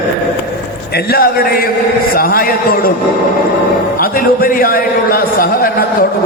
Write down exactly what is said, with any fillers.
എല്ലാവരുടെയും സഹായത്തോടും അതിലുപരിയായിട്ടുള്ള സഹകരണത്തോടും